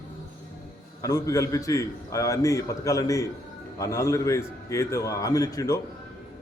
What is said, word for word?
అనుమతి కల్పించి అన్ని పథకాలన్నీ ఆ నాలుగు ఇరవై ఏదైతే హామీలు ఇచ్చిండో